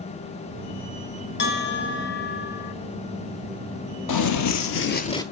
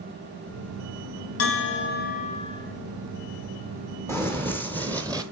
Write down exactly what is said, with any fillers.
(no speech)